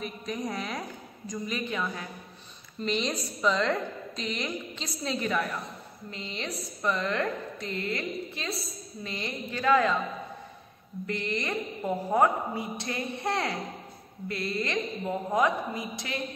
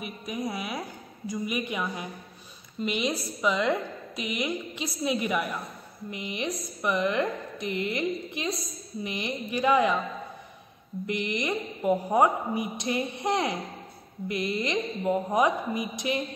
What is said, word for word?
देखते हैं जुमले क्या हैं। मेज पर तेल किसने गिराया? मेज पर तेल किसने गिराया? बेर बहुत मीठे हैं। बेर बहुत मीठे